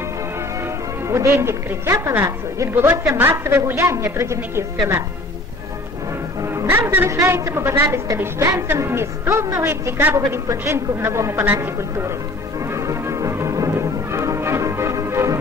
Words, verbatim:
У день відкриття палацу відбулося масове гуляння трудівників села. Нам залишається побажати ставищанцям змістовного і цікавого відпочинку в новому палаці культури.